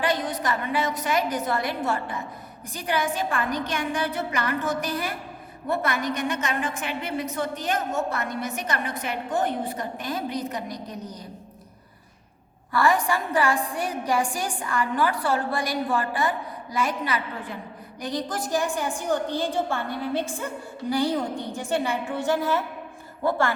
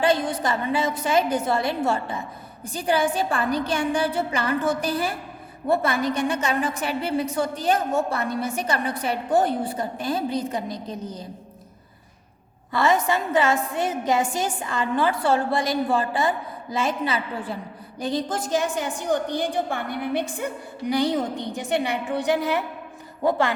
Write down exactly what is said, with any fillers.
Use carbon dioxide dissolve in water. इसी तरह से पानी के अंदर जो प्लांट होते हैं वो पानी के अंदर कार्बन डाइऑक्साइड भी मिक्स होती है, वो पानी में से कार्बन डाइऑक्साइड को यूज़ करते हैं ब्रीथ करने के लिए। How some gases are not soluble in water like nitrogen, लेकिन कुछ गैस ऐसी होती हैं जो पानी में मिक्स नहीं होती, जैसे नाइट्रोजन है वो पानी